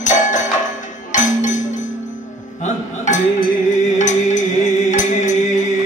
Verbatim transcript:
अंतरे